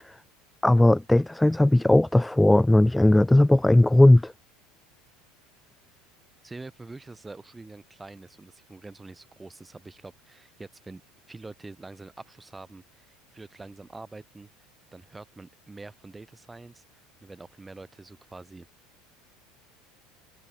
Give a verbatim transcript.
Aber Data Science habe ich auch davor noch nicht angehört. Das ist aber auch ein Grund. C M F wirklich, dass der Studiengang klein ist und dass die Konkurrenz noch nicht so groß ist. Aber ich glaube, jetzt, wenn viele Leute langsam einen Abschluss haben, viele Leute langsam arbeiten, dann hört man mehr von Data Science und werden auch mehr Leute so quasi